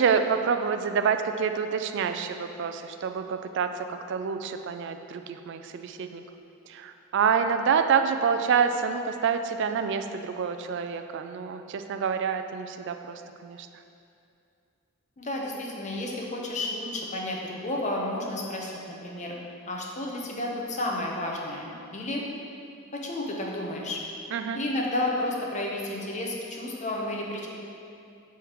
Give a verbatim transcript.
Э, попробовать задавать какие-то уточняющие вопросы, чтобы попытаться как-то лучше понять других моих собеседников. А иногда также получается, ну, поставить себя на место другого человека. Но, честно говоря, это не всегда просто, конечно. Да, действительно, если хочешь лучше понять другого, можно спросить, например, а что для тебя тут самое важное? Или почему ты так думаешь? Мгм. И иногда просто проявить интерес к чувствам или причинам